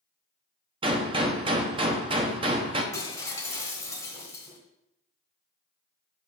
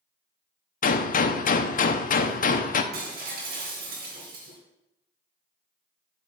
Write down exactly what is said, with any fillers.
(no speech)